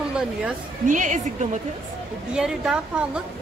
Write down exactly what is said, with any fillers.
kullanıyoruz. Niye ezik domates? Diğeri daha pahalı.